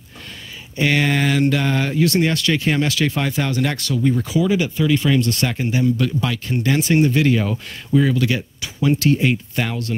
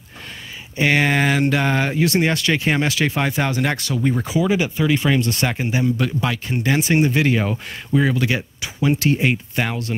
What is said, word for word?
And uh, using the S J Cam S J five thousand X, so we recorded at thirty frames a second, then by condensing the video, we were able to get twenty-eight thousand